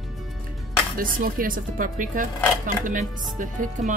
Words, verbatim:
The smokiness of the paprika complements the jicama